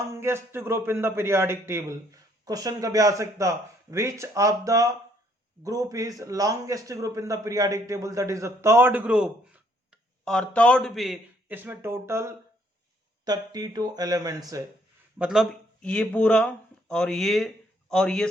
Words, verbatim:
longest group in the periodic table. Question कभी आ सकता, which of the group is longest group in the periodic table? That is the third group और third भी, इसमें total बत्तीस elements है, मतलब ये पूरा और ये और ये